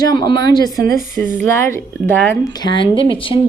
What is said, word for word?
Ama öncesinde sizlerden kendim için